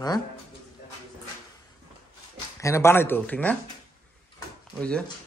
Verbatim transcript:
হ্যাঁ এখানে বানাইতো ঠিক না ওই যে